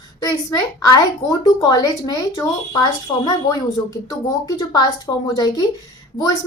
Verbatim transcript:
तो इसमें आई go to college में जो पास्ट फॉर्म है वो यूज होगी, तो गो की जो पास्ट फॉर्म हो जाएगी वो इसमें